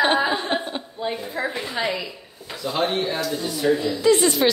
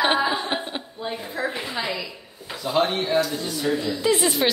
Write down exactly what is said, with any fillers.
Uh, like perfect height. So how do you add the detergent? This is for